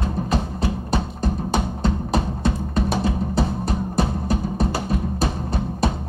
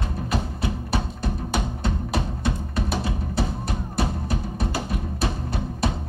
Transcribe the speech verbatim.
(no speech)